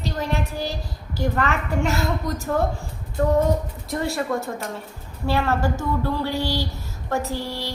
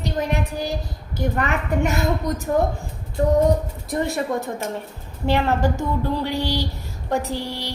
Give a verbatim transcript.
બન્યા છે કે વાત ના પૂછો. તો જોઈ શકો છો તમે, મેં આમાં બધું ડુંગળી પછી